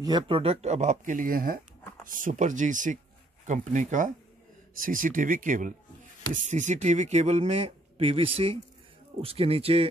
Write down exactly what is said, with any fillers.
यह प्रोडक्ट अब आपके लिए है सुपर जीसी कंपनी का सीसीटीवी केबल। इस सीसीटीवी केबल में पीवीसी, उसके नीचे